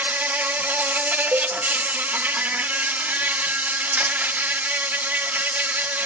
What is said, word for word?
(no speech)